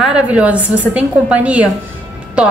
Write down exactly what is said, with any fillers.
maravilhosa. Se você tem companhia,